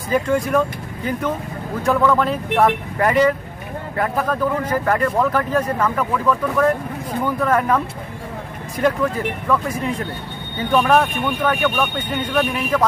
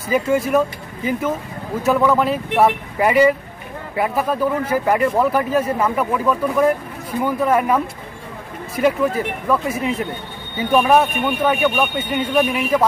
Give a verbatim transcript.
Select হয়েছিল, কিন্তু উজ্জ্বল বড়মানিক তার প্যাডের প্যাড থাকার দরুন সেই প্যাডের বল কাটিয়ে সে নামটা পরিবর্তন করে সীমন্ত রায়ের নাম সিলেক্ট হয়েছে ব্লক প্রেসিডেন্ট হিসেবে। কিন্তু আমরা সীমন্ত রায়কে ব্লক প্রেসিডেন্ট হিসেবে মেনে নিতে